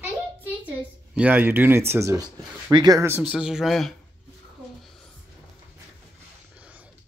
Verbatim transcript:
I need scissors. Yeah, you do need scissors. Will you get her some scissors, Raya?